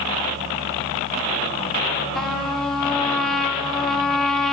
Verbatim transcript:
(no speech)